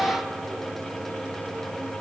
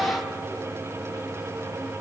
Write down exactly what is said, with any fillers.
(no speech)